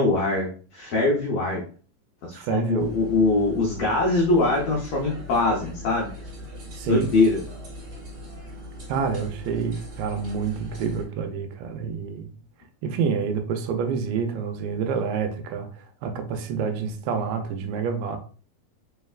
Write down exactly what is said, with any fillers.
o ar, ferve o ar. Transforma o, o, os gases do ar transformam em plasma, sabe? Sim. Doideira. Cara, eu achei, cara, muito incrível aquilo ali, cara. E, enfim, aí depois toda a visita na usina hidrelétrica, a capacidade instalada de megawatt,